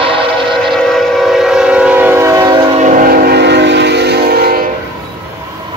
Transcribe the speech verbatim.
(no speech)